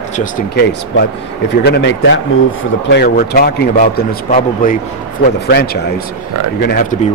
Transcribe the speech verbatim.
just in case. But if you're going to make that move for the player we're talking about, then it's probably for the franchise. Right. You're going to have to be